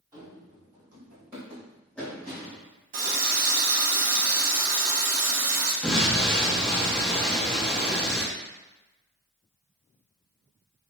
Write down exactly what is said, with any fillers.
(no speech)